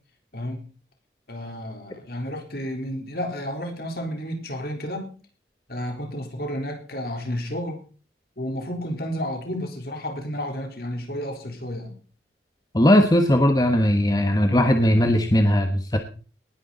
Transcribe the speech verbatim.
فاهم. آه يعني رحت من لا يعني رحت مثلا من قيمة شهرين كده. آه كنت مستقر هناك عشان الشغل، والمفروض كنت انزل على طول، بس بصراحة حبيت ان انا اقعد هناك يعني شوية افصل شوية يعني. والله سويسرا برضه يعني ما- يعني الواحد ما يملش منها بالذات.